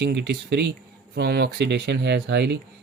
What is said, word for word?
it is free from oxidation, has highly